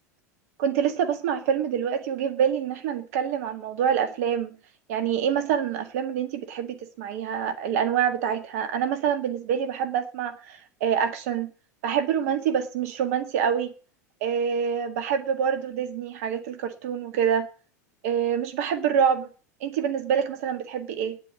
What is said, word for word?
كنت لسه باسمع فيلم دلوقتي وجه في بالي ان احنا نتكلم عن موضوع الافلام. يعني ايه مثلا الافلام اللي انتي بتحبي تسمعيها، الانواع بتاعتها؟ انا مثلا بالنسبه لي بحب اسمع آه، اكشن. بحب رومانسي بس مش رومانسي قوي. آه، بحب برضو ديزني، حاجات الكرتون وكده. آه، مش بحب الرعب. انتي بالنسبه لك مثلا بتحبي ايه؟